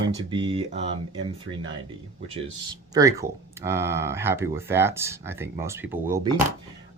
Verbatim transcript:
going to be um, M three ninety, which is very cool. Uh, happy with that. I think most people will be.